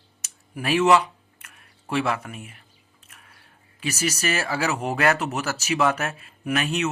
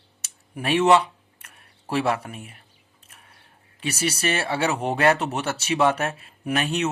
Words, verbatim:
नहीं हुआ कोई बात नहीं है, किसी से अगर हो गया तो बहुत अच्छी बात है, नहीं